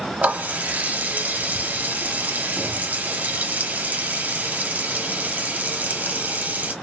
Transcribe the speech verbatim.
(no speech)